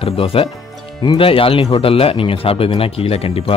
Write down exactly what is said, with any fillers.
Doctor dosa. இந்த யாழினி ஹோட்டலில் நீங்கள் சாப்பிட்டதுன்னா கீழே கண்டிப்பாக